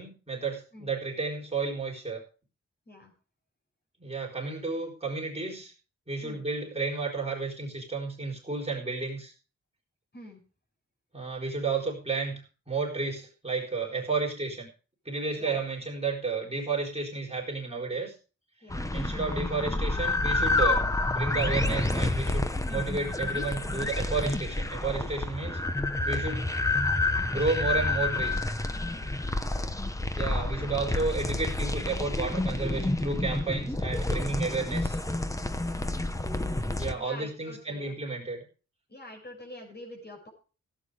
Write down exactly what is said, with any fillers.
methods Mm. that retain soil moisture. Yeah. Yeah, coming to communities, we should Mm. build rainwater harvesting systems in schools and buildings. Mm. Uh, we should also plant more trees like uh, afforestation. Previously, I Yeah. have mentioned that uh, deforestation is happening nowadays. Yeah. Instead of deforestation, we should uh, bring the awareness and we should motivate everyone to do the afforestation. Afforestation means we should grow more and more trees. Yeah, we should also educate people about water conservation through campaigns and bringing awareness. Yeah, all Yeah, these I things can be totally implemented. yeah, I totally agree with your point.